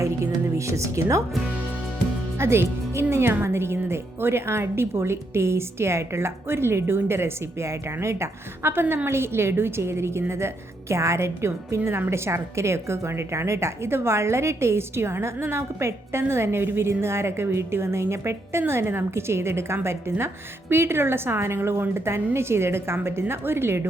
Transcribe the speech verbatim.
ആയിരിക്കുന്നെന്ന് വിശ്വസിക്കുന്നു. അതെ, ഇന്ന് ഞാൻ വന്നിരിക്കുന്നത് ഒരു അടിപൊളി ടേസ്റ്റി ആയിട്ടുള്ള ഒരു ലഡുവിൻ്റെ റെസിപ്പി ആയിട്ടാണ് കേട്ടോ. അപ്പം നമ്മൾ ഈ ലഡു ചെയ്തിരിക്കുന്നത് ക്യാരറ്റും പിന്നെ നമ്മുടെ ശർക്കരയൊക്കെ കൊണ്ടിട്ടാണ് കേട്ടോ. ഇത് വളരെ ടേസ്റ്റിയുമാണ്. എന്നാൽ നമുക്ക് പെട്ടെന്ന് തന്നെ ഒരു വിരുന്നുകാരൊക്കെ വീട്ടിൽ വന്നു കഴിഞ്ഞാൽ പെട്ടെന്ന് തന്നെ നമുക്ക് ചെയ്തെടുക്കാൻ പറ്റുന്ന, വീട്ടിലുള്ള സാധനങ്ങൾ കൊണ്ട് തന്നെ ചെയ്തെടുക്കാൻ പറ്റുന്ന ഒരു ലഡു